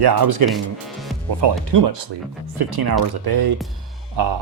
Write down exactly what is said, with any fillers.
Yeah, I was getting what felt like too much sleep, fifteen hours a day. Uh,